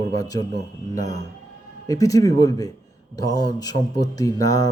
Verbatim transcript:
করবার জন্য না। এই পৃথিবী বলবে ধন সম্পত্তি নাম